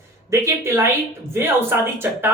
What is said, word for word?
देखिए टिलाइट वे अवसादी चट्टान